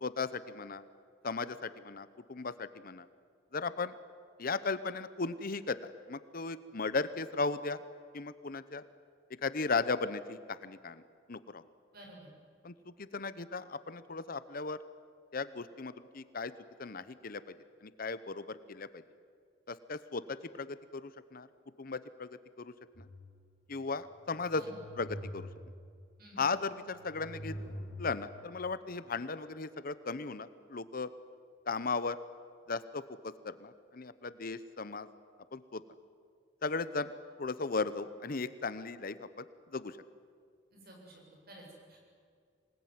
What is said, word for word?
स्वतःसाठी म्हणा, समाजासाठी म्हणा, कुटुंबासाठी म्हणा. जर आपण या कल्पनेनं कोणतीही कथा, मग तो एक मर्डर केस राहू द्या, की मग कोणाच्या एखादी राजा बनण्याची कहाणी का नको राहू. बरोबर. पण चुकीचं न घेता आपण थोडंसं आपल्यावर त्या गोष्टीमधून की काय चुकीचं नाही केलं पाहिजे आणि काय बरोबर केल्या पाहिजे. कसं काय स्वतःची प्रगती करू शकणार, कुटुंबाची प्रगती करू शकणार किंवा समाजाची हो. प्रगती करू शकणार. हं, हं. हा जर विचार सगळ्यांनी घेतला ना, तर मला वाटतं हे भांडण वगैरे हे सगळं कमी होणार. लोकं कामावर जास्त फोकस करणार आणि आपला देश, समाज, आपण स्वतः सगळेच जण थोडंसं वर जाऊ आणि एक चांगली लाईफ आपण जगू शकतो. जगू शकतो खरंच.